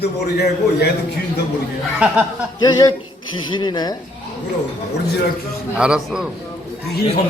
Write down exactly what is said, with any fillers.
모르게 하고 얘도 귀신도 모르게. 걔, 얘 귀신이네. 그럼 오리지널 귀신. 알았어. 귀신이